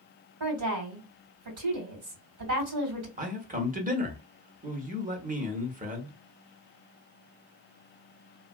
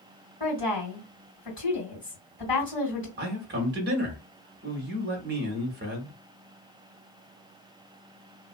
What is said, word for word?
For a day, for two days, the bachelors were to... I have come to dinner. Will you let me in, Fred?